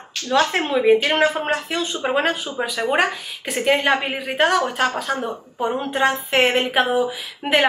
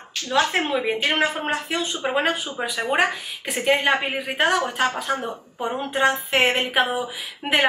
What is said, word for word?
Lo hace muy bien, tiene una formulación súper buena, súper segura, que si tienes la piel irritada o estás pasando por un trance delicado de la